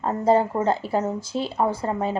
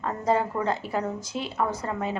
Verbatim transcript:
అందరం కూడా ఇక నుంచి అవసరమైన